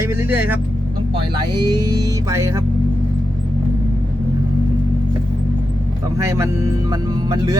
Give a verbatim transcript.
ไปเรื่อยๆครับต้องปล่อยไหลไปครับต้องให้มันมันมันเลื้อย